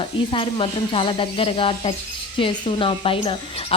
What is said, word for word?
ఈసారి మాత్రం చాలా దగ్గరగా టచ్ చేస్తూ నా పైన